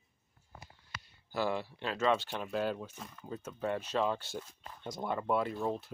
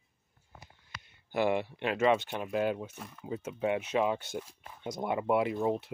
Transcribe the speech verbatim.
Uh, and it drives kind of bad with the, with the bad shocks. It has a lot of body roll to it.